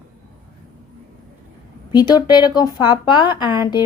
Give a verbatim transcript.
ভিতরটা এরকম ফাঁপা অ্যান্ড